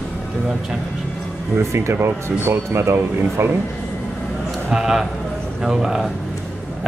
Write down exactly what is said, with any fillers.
the World Championships. Do you think about gold medal in Falun? Uh, no, uh,